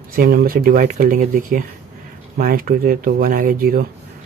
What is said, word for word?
Same number से divide कर लेंगे। देखिए माइनस टू से तो वन आ गया जीरो,